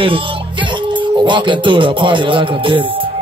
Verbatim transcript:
Walking through the party like a bitch.